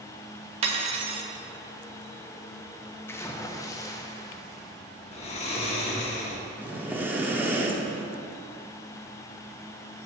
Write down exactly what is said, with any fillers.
(no speech)